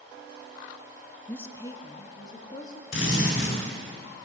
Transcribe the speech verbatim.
This paper is a close